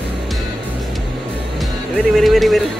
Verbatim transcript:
Very, very, very, very.